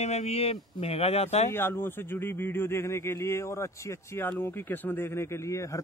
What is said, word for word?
में भी ये महंगा जाता है। आलूओं से जुड़ी वीडियो देखने के लिए और अच्छी अच्छी आलूओं की किस्म देखने के लिए हर